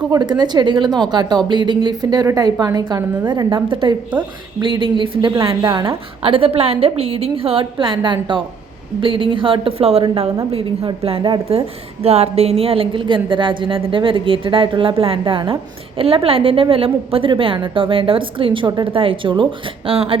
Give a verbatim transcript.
കൊടുക്കുന്ന ചെടികൾ നോക്കാം കേട്ടോ. ബ്ലീഡിംഗ് ലീഫിൻ്റെ ഒരു ടൈപ്പാണ് ഈ കാണുന്നത്. രണ്ടാമത്തെ ടൈപ്പ് ബ്ലീഡിംഗ് ലീഫിൻ്റെ പ്ലാന്റ് ആണ്. അടുത്ത പ്ലാന്റ് ബ്ലീഡിംഗ് ഹേർട്ട് പ്ലാന്റ് ആണ് കേട്ടോ. ബ്ലീഡിംഗ് ഹേർട്ട് ഫ്ലവർ ഉണ്ടാകുന്ന ബ്ലീഡിംഗ് ഹേർട്ട് പ്ലാന്റ്. അടുത്ത് ഗാർഡേനിയ അല്ലെങ്കിൽ ഗന്ധരാജിന, അതിൻ്റെ വെരിഗേറ്റഡ് ആയിട്ടുള്ള പ്ലാന്റ് ആണ്. എല്ലാ പ്ലാന്റിൻ്റെയും വില മുപ്പത് രൂപയാണ് കേട്ടോ. വേണ്ടവർ സ്ക്രീൻഷോട്ട് എടുത്ത് അയച്ചോളൂ. അടുത്ത